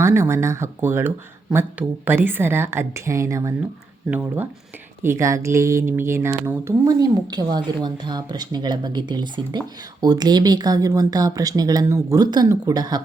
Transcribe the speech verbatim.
ಮಾನವನ ಹಕ್ಕುಗಳು ಮತ್ತು ಪರಿಸರ ಅಧ್ಯಯನವನ್ನು ನೋಡುವ. ಈಗಾಗಲೇ ನಿಮಗೆ ನಾನು ತುಂಬಾ ಮುಖ್ಯವಾಗಿರುವಂತಹ ಪ್ರಶ್ನೆಗಳ ಬಗ್ಗೆ ತಿಳಿಸಿದ್ದೆ. ಓದಲೇಬೇಕಾಗಿರುವಂತಹ ಪ್ರಶ್ನೆಗಳನ್ನು ಗುರುತನ್ನು ಕೂಡ ಹಾಕಿ